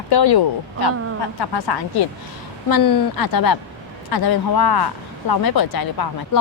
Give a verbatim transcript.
ก็อยู่กับกับภาษาอังกฤษมันอาจจะแบบอาจจะเป็นเพราะว่าเราไม่เปิดใจหรือเปล่าไหม